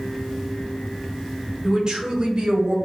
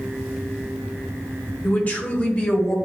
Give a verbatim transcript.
It would truly be a war